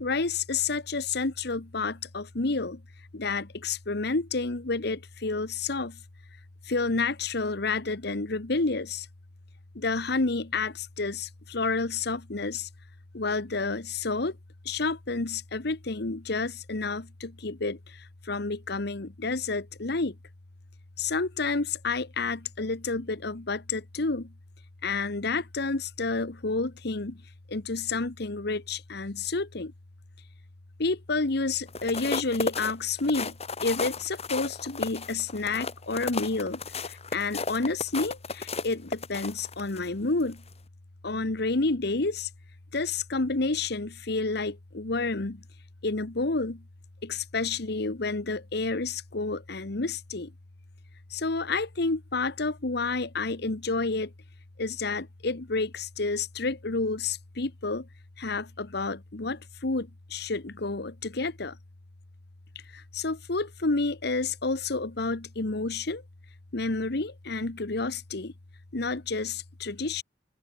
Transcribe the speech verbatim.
Rice is such a central part of meal that experimenting with it feels soft, feel natural rather than rebellious. The honey adds this floral softness, while the salt sharpens everything just enough to keep it from becoming dessert like. Sometimes I add a little bit of butter too, and that turns the whole thing into something rich and soothing. People use, uh, usually ask me if it's supposed to be a snack or a meal, and honestly, it depends on my mood. On rainy days, this combination feel like worm in a bowl, especially when the air is cold and misty. So I think part of why I enjoy it is that it breaks the strict rules people have about what food should go together. So food for me is also about emotion, memory and curiosity, not just tradition.